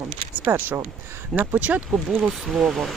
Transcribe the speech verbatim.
З першого. На початку було слово.